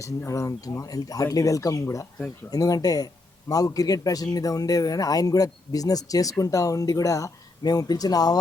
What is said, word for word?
Hartley welcome కూడా. ఎందుకంటే మాకు క్రికెట్ ప్యాషన్ మీద ఉండే ఆయన కూడా బిజినెస్ చేసుకుంటా ఉండి కూడా మేము పిలిచిన